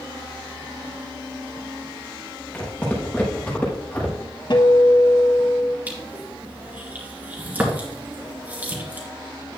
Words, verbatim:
(no speech)